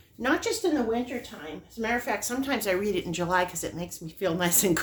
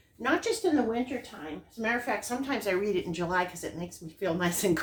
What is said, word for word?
Not just in the winter time. As a matter of fact, sometimes I read it in July because it makes me feel nice and